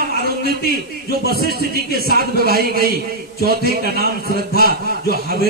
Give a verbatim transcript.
जो वशिष्ठ जी के साथ विवाही गई। चौथे का नाम श्रद्धा जो हवे